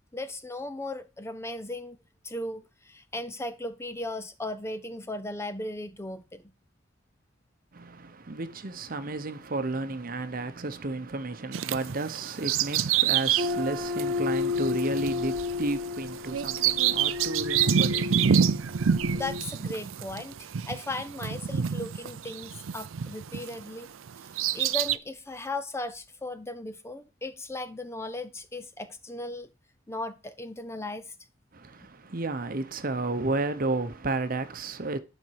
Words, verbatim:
That's no more rummaging through encyclopedias or waiting for the library to open. Which is amazing for learning and access to information, but does it make us less inclined to really dig deep into something or to remember it? That's a great point. I find myself looking things up repeatedly, even if I have searched for them before. It's like the knowledge is external, not internalized. Yeah, it's a weird or paradox. It